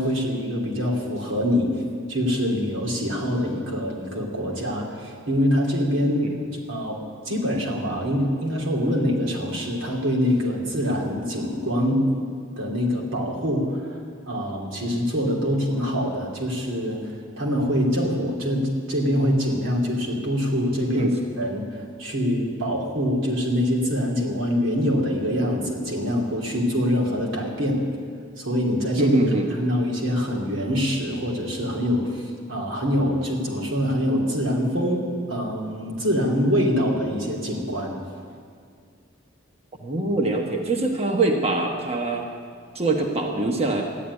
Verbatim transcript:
会是一个比较符合你就是旅游喜好的一个一个国家，因为它这边呃基本上吧，应应该说无论哪个城市，它对那个自然景观的那个保护啊、呃，其实做的都挺好的，就是他们会政府这这边会尽量就是督促这边人去保护，就是那些自然景观原有的一个样子，尽量不去做任何的改变。所以你在这边可以看到一些很原始，或者是很有啊、呃、很有就怎么说呢，很有自然风呃自然味道的一些景观。哦，了解，就是他会把它做一个保留下来，